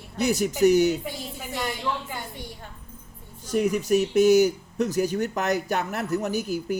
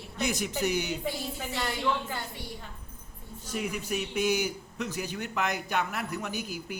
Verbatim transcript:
ยี่สิบสี่เป็นนายร่วมกันสี่สิบสี่ปีเพิ่งเสียชีวิตไปจากนั้นถึงวันนี้กี่ปี